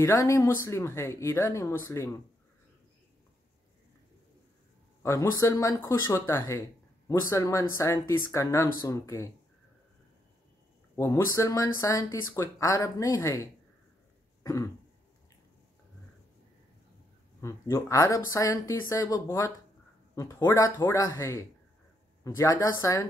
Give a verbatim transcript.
ईरानी मुस्लिम है, ईरानी मुस्लिम। और मुसलमान खुश होता है मुसलमान साइंटिस्ट का नाम सुन के। वो मुसलमान साइंटिस्ट कोई अरब नहीं है। जो अरब साइंटिस्ट है वो बहुत थोड़ा थोड़ा है, ज्यादा साइंटिस्ट